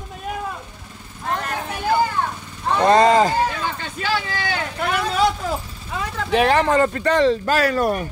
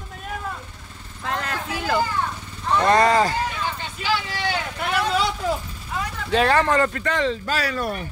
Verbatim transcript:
Wow. ¡De vacaciones! ¡Llegamos al hospital! ¡Bájenlo!